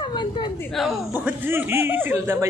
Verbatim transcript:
Naman dyan dito. Ambot. Silda ba